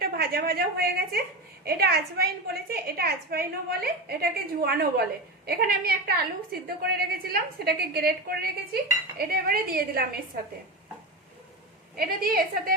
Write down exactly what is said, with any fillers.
এটা ভাজা ভাজা হয়ে গেছে। এটা আজওয়াইন বলেছে, এটা আজওয়াইনও বলে, এটাকে জোয়ানও বলে। এখানে আমি একটা আলু সিদ্ধ করে রেখেছিলাম, সেটাকে গ্রেট করে রেখেছি, এটা এবারে দিয়ে দিলাম এর সাথে। এটা দিয়ে এর সাথে